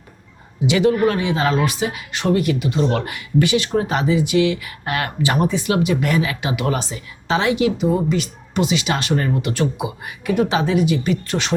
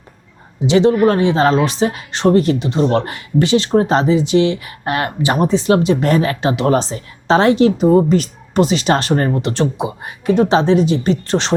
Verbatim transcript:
যে দলগুলো নিয়ে তারা লড়ছে সবই কিন্তু দুর্বল। বিশেষ করে তাদের যে জামাত ইসলাম যে মেন একটা দল আছে তারাই কিন্তু বিশ পঁচিশটা আসনের মতো যোগ্য, কিন্তু তাদের যে বিত্র